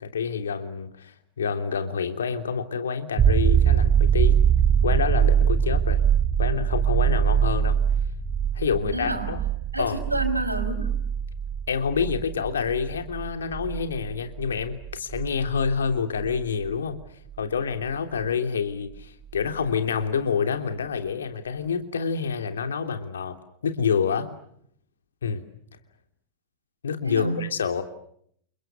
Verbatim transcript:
Cà ri thì gần gần gần huyện của em có một cái quán cà ri khá là nổi tiếng, quán đó là đỉnh của chớp rồi, quán đó không không quán nào ngon hơn đâu. Thí dụ người Thế ta hả? Anh chưa ờ, ăn bao giờ luôn. em không biết những cái chỗ cà ri khác nó nó nấu như thế nào nha, nhưng mà em sẽ nghe hơi hơi mùi cà ri nhiều đúng không? Còn chỗ này nó nấu cà ri thì kiểu nó không bị nồng cái mùi đó, mình rất là dễ ăn là cái thứ nhất, cái thứ hai là nó nấu bằng ờ, nước dừa á. Ừ, nước Thế dừa hả? với sữa.